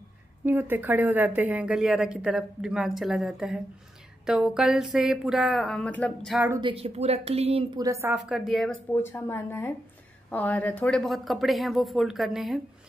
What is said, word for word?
नहीं होते, खड़े हो जाते हैं, गलियारा की तरफ दिमाग चला जाता है। तो कल से पूरा मतलब झाड़ू देखिए पूरा क्लीन पूरा साफ कर दिया है, बस पोछा मारना है और थोड़े बहुत कपड़े हैं वो फोल्ड करने हैं।